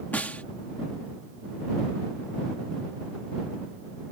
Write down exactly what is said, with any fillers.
(no speech)